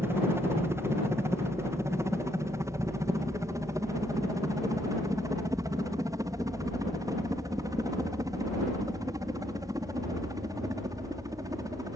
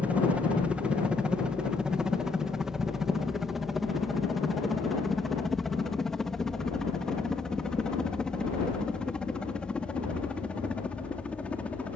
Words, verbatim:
(no speech)